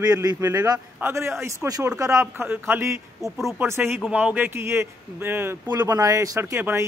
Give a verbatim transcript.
Relief मिलेगा। अगर इसको छोड़कर आप खाली ऊपर ऊपर से ही घुमाओगे कि ये पुल बनाए, सड़कें बनाई,